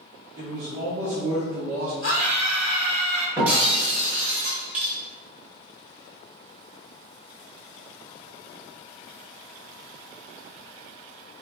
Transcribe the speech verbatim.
It was almost worth the loss.